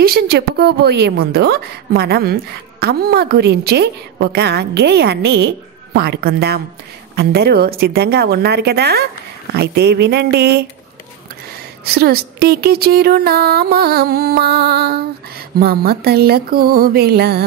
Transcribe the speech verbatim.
విషయం చెప్పుకోబోయే ముందు మనం అమ్మ గురించి ఒక గేయాన్ని పాడుకుందాం. అందరూ సిద్ధంగా ఉన్నారు కదా? అయితే వినండి. సృష్టికి చిరునామా అమ్మ, మమతలకు వెల